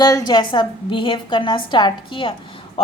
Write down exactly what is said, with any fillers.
girl जैसा behave करना start किया